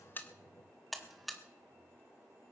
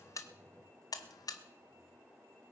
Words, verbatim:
(no speech)